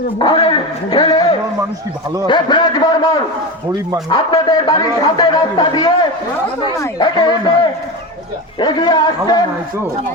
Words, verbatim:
মানুষ কি ভালো আছে? গরিব মানুষ আপনাদের বাড়ির সাথে রাস্তা দিয়ে এগিয়ে আসছেন।